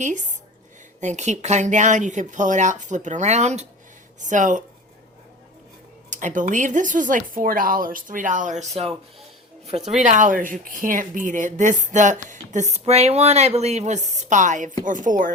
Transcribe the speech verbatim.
piece. Then keep cutting down. You could pull it out, flip it around. So I believe this was like four dollars, three dollars. So for three dollars, you can't beat it. This the the spray one, I believe, was five or four.